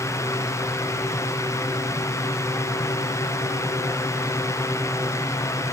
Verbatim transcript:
(no speech)